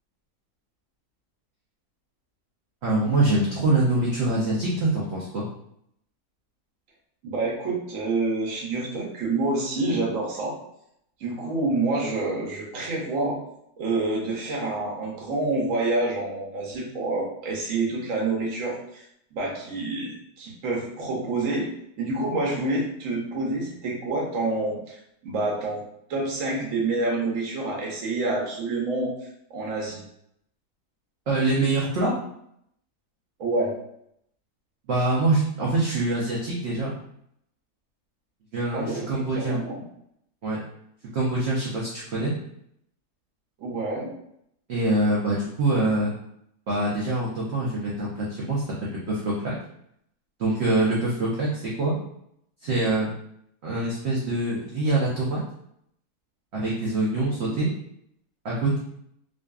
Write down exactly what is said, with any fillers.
Alors moi j'aime trop la nourriture asiatique, toi t'en penses quoi? Bah écoute, euh, figure-toi que moi aussi j'adore ça. Du coup, moi je, je prévois euh, de faire un, un grand voyage en Asie pour, euh, pour essayer toute la nourriture bah, qui, qui peuvent proposer. Et du coup, moi je voulais te poser, c'était quoi ton, bah, ton top cinq des meilleures nourritures à essayer absolument en Asie? Euh, les meilleurs plats? Ouais. Bah moi je- en fait je suis asiatique déjà. Je Ah viens, je suis ouais, cambodgien. carrément. Ouais. Je suis cambodgien, je sais pas si tu connais. Ouais. Et euh, bah du coup euh, bah déjà en top un je vais mettre un plat de chez moi, ça s'appelle le buffalo claque. Donc euh, le buffalo claque c'est quoi? C'est euh, un espèce de riz à la tomate avec des oignons sautés à côté.